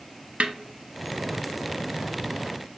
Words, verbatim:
(no speech)